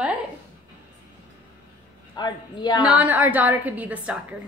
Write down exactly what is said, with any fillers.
What? Our, yeah. None, our daughter could be the stalker.